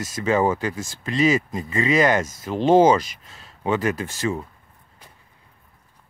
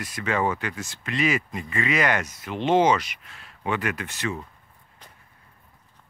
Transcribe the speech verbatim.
из себя вот этой сплетни, грязь, ложь, вот это всю.